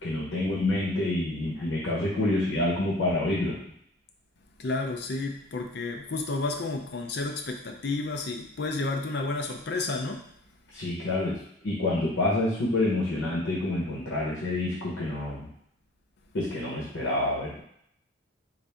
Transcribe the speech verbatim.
que no tengo en mente y, y me cause curiosidad como para oírlo. Claro, sí, porque justo vas como con cero expectativas y puedes llevarte una buena sorpresa, ¿no? Sí, claro, y cuando pasa es súper emocionante como encontrar ese disco que no, pues que no me esperaba ver.